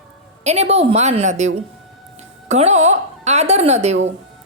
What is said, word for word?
એને બહુ માન ન દેવું, ઘણો આદર ન દેવો,